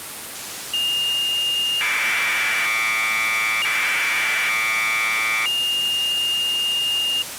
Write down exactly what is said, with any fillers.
(no speech)